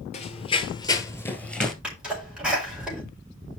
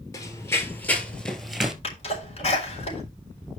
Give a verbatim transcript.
(no speech)